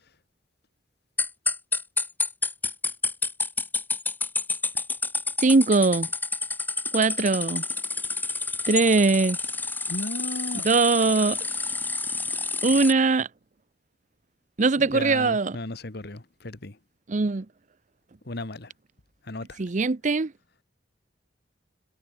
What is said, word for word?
Cinco, cuatro, tres, no. dos, una. No se te ocurrió. Ya, no, no se me ocurrió. Perdí. Mm. Una mala. Anota. Siguiente.